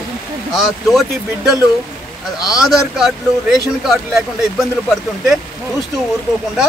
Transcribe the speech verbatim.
ఆ తోటి బిడ్డలు ఆధార్ కార్డులు రేషన్ కార్డులు లేకుండా ఇబ్బందులు పడుతుంటే చూస్తూ ఊరుకోకుండా